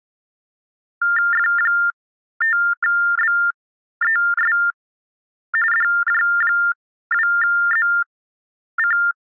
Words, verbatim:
(no speech)